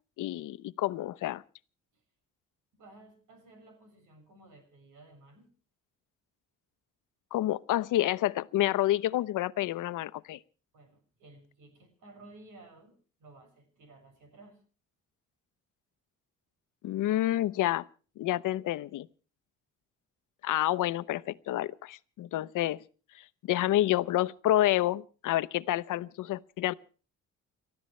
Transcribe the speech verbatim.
y y cómo, o sea. ¿Vas a hacer la posición como de pedida de mano? Como así, exacto, me arrodillo como si fuera a pedir una mano, okey. Bueno, el pie que está arrodillado lo vas a estirar hacia atrás. Mm, ya, ya te entendí. Ah, bueno, perfecto, dale, pues. Entonces, déjame yo los pruebo, a ver qué tal salen tus estiramientos.